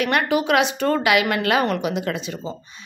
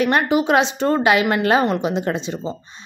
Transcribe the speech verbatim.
பார்த்தீங்கன்னா two cross two டைமண்டில் உங்களுக்கு வந்து கிடச்சிருக்கும்.